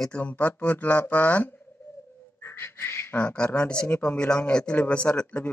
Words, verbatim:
itu empat puluh delapan. Nah, karena di sini pembilangnya itu lebih besar lebih